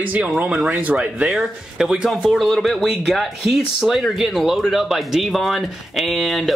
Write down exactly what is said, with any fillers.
Easy on Roman Reigns right there. If we come forward a little bit, we got Heath Slater getting loaded up by Devon, and